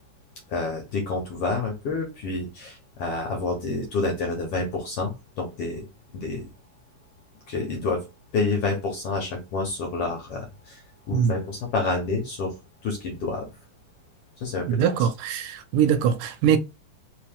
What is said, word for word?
euh, des comptes ouverts un peu, puis euh, avoir des taux d'intérêt de vingt pour cent, donc des, des, qu'ils doivent payer vingt pour cent à chaque mois sur leur, euh, ou Hmm. vingt pour cent par année sur tout ce qu'ils doivent. Ça, c'est un peu triste. D'accord. Oui, d'accord. Mais